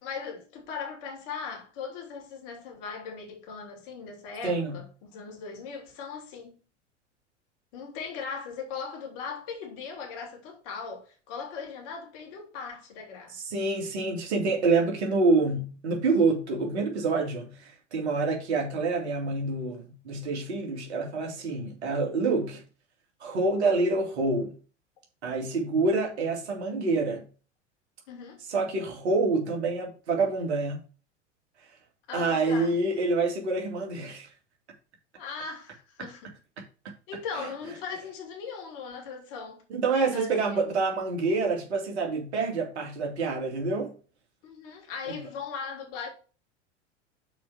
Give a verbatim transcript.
Mas tu parar pra pensar, todas essas nessa vibe americana, assim, dessa Sim. época, dos anos dois mil, são assim. Não tem graça. Você coloca dublado, perdeu a graça total. Coloca legendado, perdeu parte da graça. Sim, sim. Tipo, assim, tem- eu lembro que no, no piloto, o primeiro episódio, tem uma hora que a Claire, né, a mãe do, dos três filhos, ela fala assim: ah, Luke, hold a little hole. Aí segura essa mangueira. Uhum. Só que hole também é vagabunda, né? Ah, tá. Aí ele vai segurar a irmã dele. Ah. Então, não faz sentido nenhum no- na tradução. Então é, se você pegar Tadinho. botar uma mangueira, tipo assim, sabe, perde a parte da piada, entendeu? Uhum. Aí Então, vão lá na dublagem.